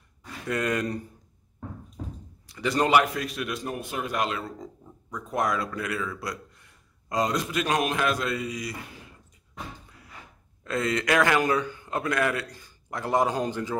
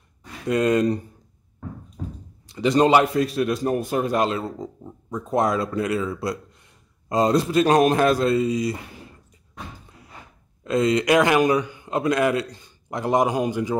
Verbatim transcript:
And there's no light fixture, there's no service outlet re required up in that area. But uh, this particular home has a, a air handler up in the attic, like a lot of homes in Georgia.